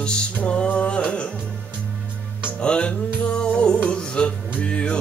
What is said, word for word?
A smile, I know that we'll